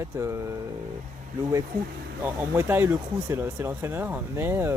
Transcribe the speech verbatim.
En fait, euh, le way crew, en, en Muay Thai, le crew c'est l'entraîneur, mais euh,